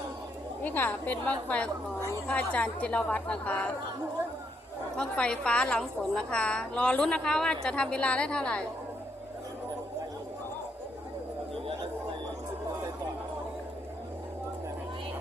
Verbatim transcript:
นี่ค่ะเป็นบั้งไฟของพระอาจารย์จิรวัตรนะคะบั้งไฟฟ้าหลังฝนนะคะรอลุ้นนะคะว่าจะทำเวลาได้เท่าไหร่